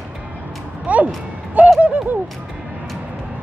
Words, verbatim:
Oh! Oh!